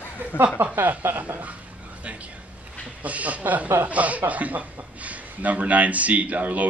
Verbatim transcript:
Thank you. Number nine seat, our low